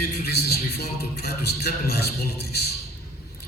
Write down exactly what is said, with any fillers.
introduces reform to try to stabilize politics